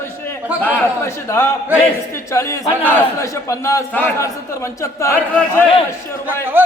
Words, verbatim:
अकराशे दहा वीस ते चाळीस पन्नास अकराशे पन्नास साठ सत्तर पंच्याहत्तर पाचशे रुपये